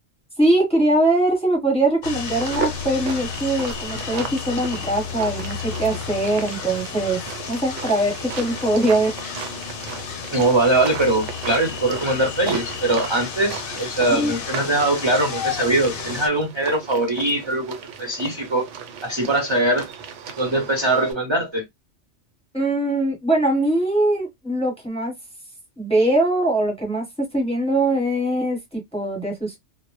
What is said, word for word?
Sí, quería ver si me podrías recomendar una peli, es que como estoy aquí sola en mi casa y no sé qué hacer, entonces, no sé, para ver qué peli podría ver. No, vale, vale, pero claro, yo te puedo recomendar pelis, pero antes, o sea, no te me has dejado claro, no te he sabido. ¿Tienes algún género favorito, algo específico, así para saber dónde empezar a recomendarte? Mm, bueno, a mí lo que más veo o lo que más estoy viendo es tipo de suspenso